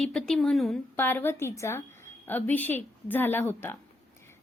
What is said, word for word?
पती म्हणून पार्वतीचा अभिषेक झाला होता.